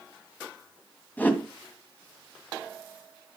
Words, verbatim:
(no speech)